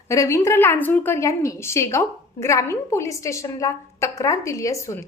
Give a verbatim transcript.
रवींद्र लांजुळकर यांनी शेगाव ग्रामीण पोलीस स्टेशनला तक्रार दिली असून